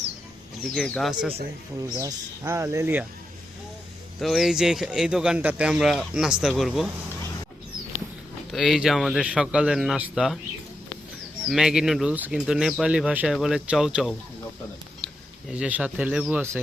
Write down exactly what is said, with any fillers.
এদিকে গাছ আছে, ফুল গাছ। হ্যাঁ লেলিয়া। তো এই যে এই দোকানটাতে আমরা নাস্তা করব। তো এই যে আমাদের সকালের নাস্তা, ম্যাগি নুডলস, কিন্তু নেপালি ভাষায় বলে চাউ চাউ। এই যে সাথে লেবু আছে।